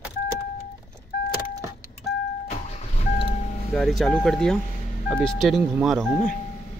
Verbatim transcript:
गाड़ी चालू कर दिया, अब स्टीयरिंग घुमा रहा हूँ मैं।